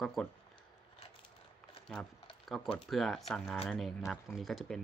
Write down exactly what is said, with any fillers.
ก็กดนะครับก็กดเพื่อสั่งงานนั่นเองนะครับตรงนี้ก็จะเป็น